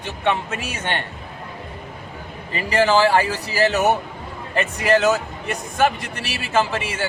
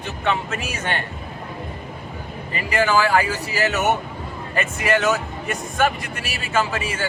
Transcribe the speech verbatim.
जो कंपनीज हैं, Indian oil, आई ओ C L हो, एच सी एल हो, ये सब जितनी भी कंपनीज है